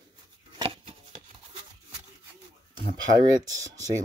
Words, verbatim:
The Pirates, Saint